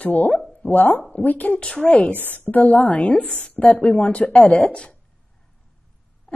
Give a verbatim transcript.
tool? Well, we can trace the lines that we want to edit